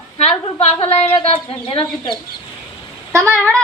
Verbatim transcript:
હાલ પર પાછો લાવીને કાઢ ધંધેના પીટર તમારે હડો